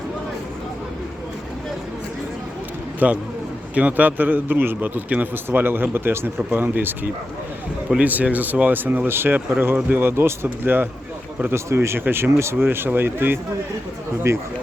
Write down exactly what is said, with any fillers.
Так, кінотеатр «Дружба». Тут кінофестиваль ЛГБТшний пропагандистський. Поліція, як з'ясувалося, не лише перегородила доступ для протестуючих, а чомусь вирішила йти в бік.